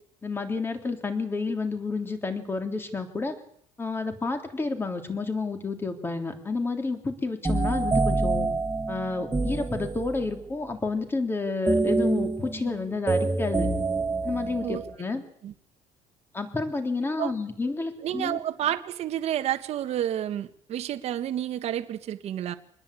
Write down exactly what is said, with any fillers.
இந்த மதிய நேரத்துல தண்ணி வெயில் வந்து உறிஞ்சு தண்ணி குறைஞ்சிருச்சுனா கூட அ அத பார்த்துக்கிட்டே இருப்பாங்க. சும்மா சும்மா ஊத்தி ஊத்தி வைப்பாங்க. அந்த மாதிரி ஊத்தி வச்சோம்னா, அது வந்து கொஞ்சம் அ ஈரப்பதத்தோட இருக்கும். அப்ப வந்துட்டு இந்த எதுவும் பூச்சிகள் வந்து அத அரிக்காது. அந்த மாதிரி ஓ! ஊத்தி வைப்பாங்க. சரி, சரி. அப்புறம் பார்த்தீங்கன்னா, இப்போ எங்களுக்கு நீங்க உங்க பாட்டி செஞ்சதுல ஏதாச்சும் ஒரு விஷயத்த வந்து நீங்க கடைபிடிச்சிருக்கீங்களா?